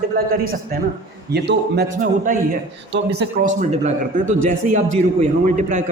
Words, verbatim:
Multiply कर ही सकते हैं ना, ये तो मैथ्स में होता ही है। तो अब इसे क्रॉस मल्टीप्लाई करते हैं, तो जैसे ही आप जीरो को यहाँ मल्टीप्लाई